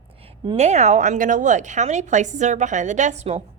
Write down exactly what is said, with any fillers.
Now I'm going to look how many places are behind the decimal.